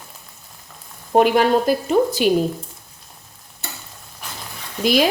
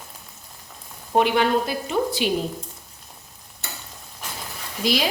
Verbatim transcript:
পরিমাণ মতো একটু চিনি দিয়ে